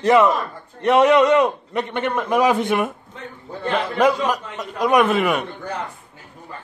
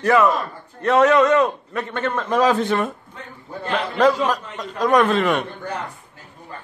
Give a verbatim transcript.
Yo, yo, yo, yo, make it, make it, make my fish, man. Make my fish, man.